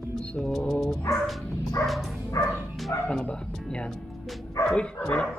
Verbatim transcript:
So, ano ba? Yan. Uy, wala.